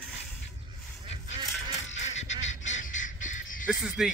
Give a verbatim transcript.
This is the